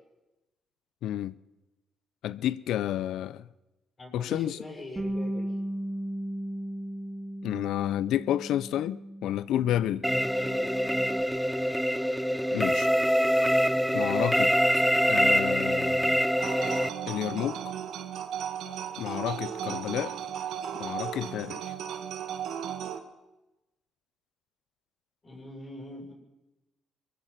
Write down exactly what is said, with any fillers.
إمم. أدّيك options؟ أنا هادّيك options طيب والّا تقول بابل؟ ماشي. معركة آآ اليرموك، معركة كربلاء، معركة بابل.